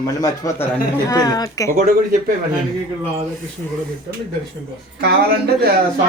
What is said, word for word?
మళ్ళీ మర్చిపోతారు అన్ని చెప్పేది ఒకటి ఒకటి చెప్పే మళ్ళీ రాధాకృష్ణ కూడా పెట్టాం దర్శనం కావాలంటే